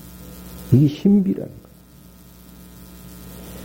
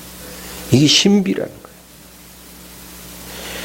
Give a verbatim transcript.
이게 신비라는 거예요.